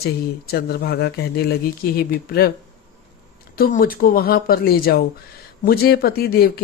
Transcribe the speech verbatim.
चाहिए। चंद्रभागा कहने लगी कि हे विप्र, तुम मुझको वहां पर ले जाओ, मुझे पति देव के